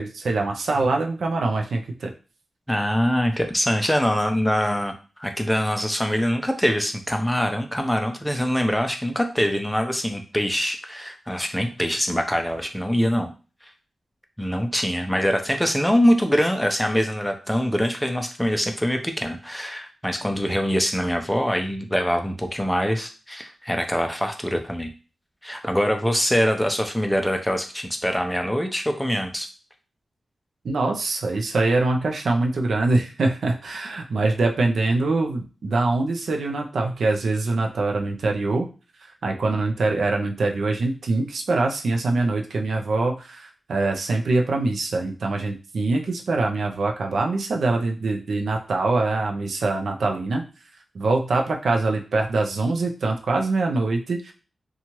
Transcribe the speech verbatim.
sei lá, uma salada com camarão, mas tinha que ter. Ah, interessante. É, não, na, na- aqui da nossa família nunca teve assim, camarão, camarão, tô tentando lembrar, acho que nunca teve, não nada assim, um peixe. Acho que nem peixe, assim, bacalhau, acho que não ia, não. Não tinha, mas era sempre assim, não muito grande, assim, a mesa não era tão grande porque a nossa família sempre foi meio pequena. Mas quando reunia assim na minha avó, aí levava um pouquinho mais, era aquela fartura também. Agora você era da sua família, era daquelas que tinha que esperar meia-noite ou comia antes? Nossa, isso aí era uma questão muito grande. Mas dependendo da onde seria o Natal, porque às vezes o Natal era no interior, aí quando no inter- era no interior a gente tinha que esperar sim essa meia-noite, porque a minha avó eh, sempre ia para missa, então a gente tinha que esperar a minha avó acabar a missa dela de, de, de Natal, eh, a missa natalina, voltar para casa ali perto das onze e tanto, quase meia-noite,